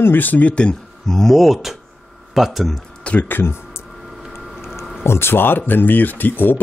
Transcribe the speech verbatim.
Dann müssen wir den Mode-Button drücken. Und zwar, wenn wir die Ober